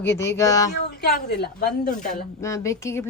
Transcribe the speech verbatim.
ಹೋಗಿದೆ ಈಗ ಆಗುದಿಲ್ಲ, ಬಂದುಂಟಲ್ಲ ಬೆಕ್ಕಿಗೆ